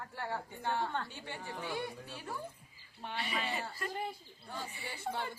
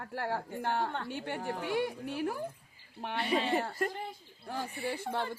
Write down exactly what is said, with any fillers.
అట్లాగా నీ పేరు చెప్పి నేను మా సురేష్ బాబు